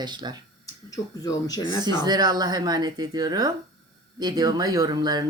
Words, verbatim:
Arkadaşlar. Çok güzel olmuş. Eline sağlık. Sizlere Allah'a emanet ediyorum. Videoma yorumlarını